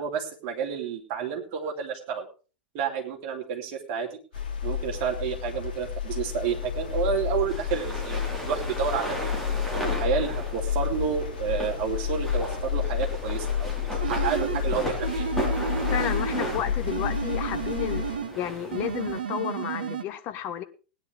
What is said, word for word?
هو بس في مجال اللي اتعلمته هو ده اللي اشتغله، لا عادي ممكن اعمل كارير شيفت عادي، ممكن اشتغل اي حاجه، ممكن افتح بزنس في اي حاجه. هو اول والاخر الواحد بيدور على الحياه اللي هتوفر له او الشغل اللي هيوفر له حياه كويسه او يحقق له الحاجه اللي هو بيحلم بيها. فعلا واحنا في وقت دلوقتي حابين يعني لازم نتطور مع اللي بيحصل حوالينا.